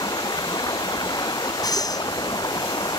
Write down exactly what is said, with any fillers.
(no speech)